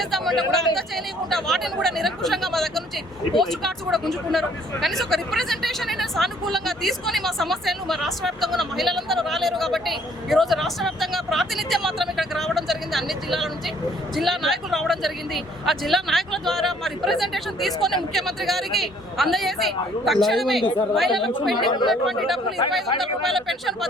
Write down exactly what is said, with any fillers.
చేద్దామంటే కూడా అంత చేయలేకుండా వాటిని కూడా నిరంకుశంగా మా దగ్గర నుంచి పోస్ట్ కార్డ్స్ కూడా గుంజుకున్నారు. కనీసం ఒక రిప్రజెంటేషన్ అయినా సానుకూలంగా తీసుకొని మా సమస్యలను మా రాష్ట్ర వ్యాప్తంగా ఉన్న మహిళలందరూ రాలేరు కాబట్టి ఈ రోజు రాష్ట్ర వ్యాప్తంగా ప్రాతినిధ్యం మాత్రం ఇక్కడికి రావడం జరిగింది. అన్ని జిల్లాల నుంచి జిల్లా నాయకులు రావడం జరిగింది. ఆ జిల్లా నాయకుల ద్వారా మా రిప్రజెంటేషన్ తీసుకొని ముఖ్యమంత్రి గారికి అందజేసి తక్షణమే మహిళలకు పెండింగ్ ఉన్నటువంటి డబ్బులు ఇరవై వందల రూపాయల పెన్షన్